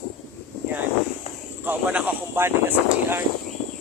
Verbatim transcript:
Yan. Kauman ako kung bani ka sa T R.